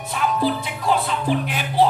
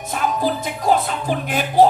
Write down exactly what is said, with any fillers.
sampun ceko sampun kepo